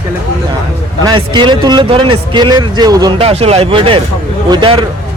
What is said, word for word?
না স্কেলে তুললে ধরেন স্কেলের যে ওজনটা আসে লাইভ ওয়েটের ওইটার